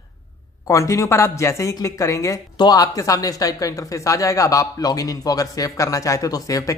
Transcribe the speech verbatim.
Continue पर आप जैसे ही क्लिक करेंगे तो आपके सामने इस टाइप का इंटरफेस आ जाएगा। अब आप लॉगिन इन्फो अगर सेव करना चाहते हो तो सेव पे